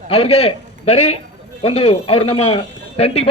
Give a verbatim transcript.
ಅವ್ರಿಗೆ ಬರೀ ಒಂದು ಅವ್ರು ನಮ್ಮ ತಂಟಿ